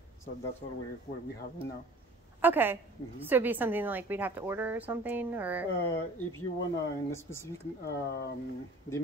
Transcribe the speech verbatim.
So that's what we what we have now. Okay, mm-hmm. So it'd be something like we'd have to order or something, or uh, if you want a specific um,